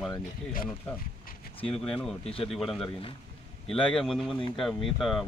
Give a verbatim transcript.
అని చెప్పి అనుకుంటా సీనుకు నేను టీ షర్ట్ ఇవ్వడం జరిగింది. ఇలాగే ముందు ముందు ఇంకా మిగతా